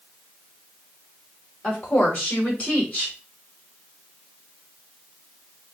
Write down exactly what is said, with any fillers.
Of course she would teach.